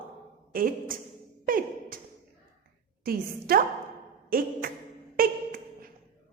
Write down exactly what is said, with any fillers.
it, pet. T stop, ick, tick.